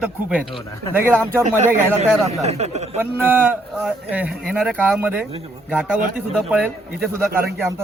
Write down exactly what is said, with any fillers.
खूप आहेत लगेच आमच्यावर मजा घ्यायला तयार असतात. पण येणाऱ्या काळामध्ये घाटावरती सुद्धा पळेल इथे सुद्धा, कारण की आमचा